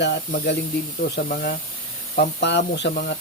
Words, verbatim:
at magaling din ito sa mga pampamo sa mga